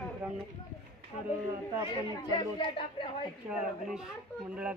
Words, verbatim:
मित्रांनो, तर आता आपण चाललो आजच्या गणेश मंडळात